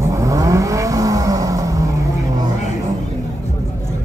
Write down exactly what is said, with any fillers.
(no speech)